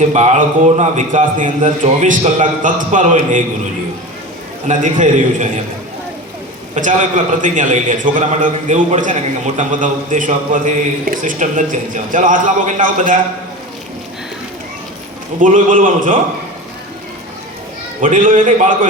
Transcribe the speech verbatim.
બાળકોના વિકાસની અંદર ચોવીસ કલાક તત્પર હોય ને એ ગુરુજીઓ, અને દેખાઈ રહ્યું છે અહીંયા. ચાલો પેલા પ્રતિજ્ઞા લઈ લે. છોકરા માટે દેવું પડશે ને, કે મોટા મોટા ઉપદેશો આપવાથી સિસ્ટમ નથી ચેન્જ થવા. ચાલો હાથ લાવો કેટલા બધા. હું બોલવું બોલવાનું છો. વડીલો એ નહીં, બાળકો